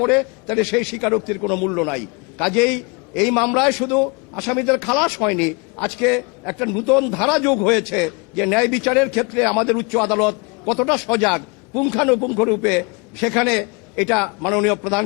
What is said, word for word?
করে তাহলে সেই স্বীকারোক্তির কোনো মূল্য নাই। কাজেই এই মামলায় শুধু আসামিদের খালাস হয়নি, আজকে একটা নতুন ধারা যোগ হয়েছে যে ন্যায় বিচারের ক্ষেত্রে আমাদের উচ্চ আদালত কতটা সজাগ, পুঙ্খানুপুঙ্খরূপে সেখানে এটা মাননীয় প্রধান